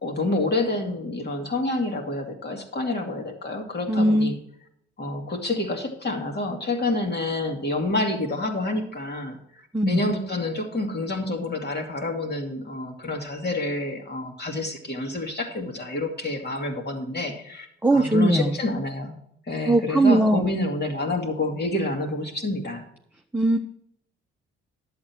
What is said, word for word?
어 너무 오래된 이런 성향이라고 해야 될까요? 습관이라고 해야 될까요? 그렇다 음. 보니 어 고치기가 쉽지 않아서 최근에는 이제 연말이기도 하고 하니까 음. 내년부터는 쪼끔 긍정적으로 나를 바라보는 어 그런 자세를 어 가질 수 있게 '연습을 시작해 보자.' 요렇게 마음을 먹었는데 어 아 물론 좋네요. 쉽진 않아요. 예 어 그래서 그럼요. 고민을 오늘 나눠 보고 얘기를 나눠 보고 싶습니다. 음.